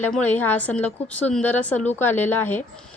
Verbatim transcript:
त्यामुळे ह्या आसनला खूप सुंदर असं लुक आलेला आहे।